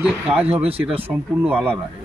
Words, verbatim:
যে কাজ হবে সেটা সম্পূর্ণ আলাদা।